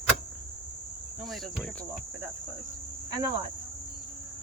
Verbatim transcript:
Normally it does a triple lock, but that's closed. And the lights.